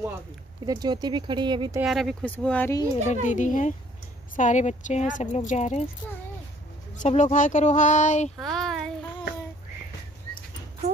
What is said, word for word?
इधर ज्योति भी खड़ी है, अभी तैयार, अभी खुशबू आ रही है। इधर दीदी है, सारे बच्चे हैं, सब लोग जा रहे हैं। सब लोग हाय करो, हाय हाय।